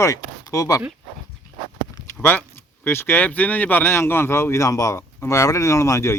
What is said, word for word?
Super. അപ്പം fish K F സിന്ന് പറഞ്ഞാൽ ഞങ്ങൾക്ക് മനസ്സിലാവും ഇതാകുമ്പോൾ എവിടെ നിങ്ങൾ വാങ്ങിച്ചു കഴിക്കും.